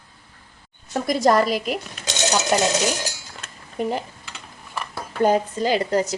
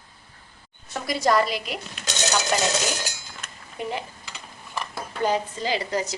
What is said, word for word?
നമുക്കൊരു ജാറിലേക്ക് കപ്പലണ്ടി പിന്നെ ഫ്ലേക്സിൽ എടുത്ത് വെച്ച്